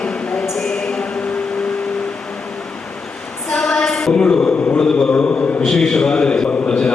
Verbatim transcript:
ಮೂರು ಬರೋದು ವಿಶ್ವೇಶ್ವರ